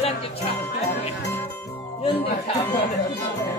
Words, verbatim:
Then you try. Then you try.